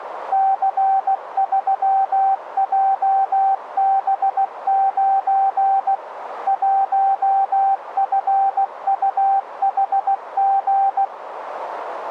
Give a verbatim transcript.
(no speech)